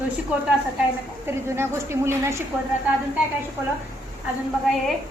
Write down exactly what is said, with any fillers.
शिकवतो असं काय ना काहीतरी जुन्या गोष्टी मुलींना शिकवत राहतात. अजून काय काय शिकवलं अजून बघा, हे